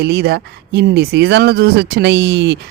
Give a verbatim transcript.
తెలీదా? ఇన్ని సీజన్లు చూసి వచ్చిన ఈ